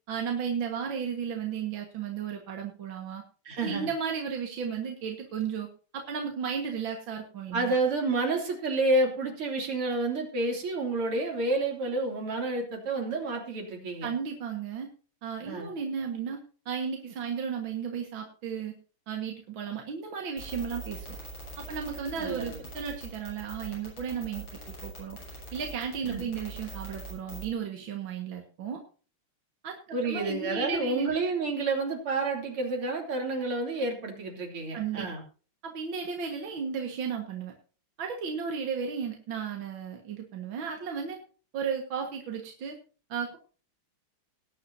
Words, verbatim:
ஆ நம்ப இந்த வார இறுதியில வந்து எங்கேயாச்சும் வந்து ஒரு படம் போலாமா? இந்த மாரி ஒரு விஷயம் வந்து கேட்டு கொஞ்சம் அப்ப நமக்கு மைண்ட் ரிலாக்ஸா இருக்கும் இல்லைங்களா? அதாவது மனசுக்குள்ளயே புடிச்ச விஷயங்கள வந்து பேசி, உங்களுடைய வேலை பளு, உங்க மன அழுத்தத்த வந்து மாத்திக்கிட்டு இருக்கீங்க. கண்டிப்பாங்க. ஆ ஆ. இன்னொன்னு என்ன அப்டின்னா, அ இன்னைக்கு சாயந்திரம் நம்ம இங்க போய் சாப்ட்டு அ வீட்டுக்கு போலாமா? இந்த மாரி விஷயம்லாம் பேசுவோம். அப்ப நமக்கு வந்து அது ஒரு நல்லது. புத்துணர்ச்சி தரும்ல. ஆ இவங்க கூட நம்ம இன்னைக்கு இப்டி போப்போறோம். இல்ல கேன்டீன்ல போய் இந்த விஷயம் சாப்பிட போறோம் அப்டின்னு ஒரு விஷயம் மைண்ட்ல இருக்கும். அதுக்கப்புறமா புரியுதுங்க. இந்த அதாவது இடைவேளையில உங்களையும் நீங்களே வந்து பாராட்டிக்கிறதுக்கான தருணங்கள வந்து ஏற்படுத்திக்கிட்டு இருக்கீங்க. ஆ. கண்டிப்பா. அப்ப இந்த இடைவேளையில இந்த விஷயம் நான் பண்ணுவேன். அடுத்து இன்னொரு இடைவேளை என் நானு இது பண்ணுவேன். அதுல வந்து ஒரு காஃபி குடிச்சுட்டு, அ